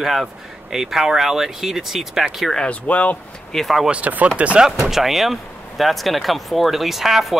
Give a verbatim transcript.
You have a power outlet, heated seats back here as well. If I was to flip this up, which I am, that's going to come forward at least halfway.